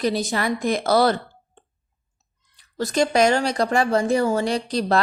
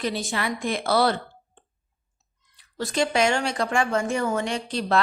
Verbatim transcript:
के निशान थे और उसके पैरों में कपड़ा बंधे होने की बात